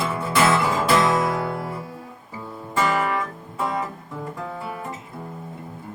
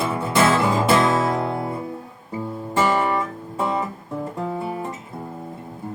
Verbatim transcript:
(no speech)